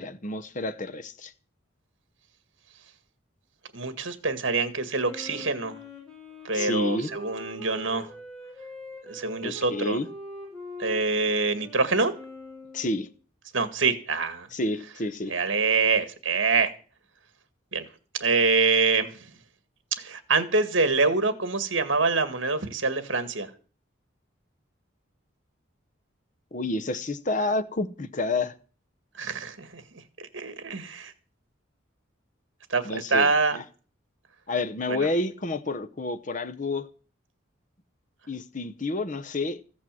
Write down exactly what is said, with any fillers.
la atmósfera terrestre? Muchos pensarían que es el oxígeno, pero sí. según yo no. Según yo es okay. otro. Eh, ¿Nitrógeno? Sí. No, sí. Ah. Sí, sí, sí. Alex, eh. Bien. Eh, antes del euro, ¿cómo se llamaba la moneda oficial de Francia? Uy, esa sí está complicada. está, no está... Sé. A ver, me bueno. voy a ir como por, como por algo instintivo, no sé.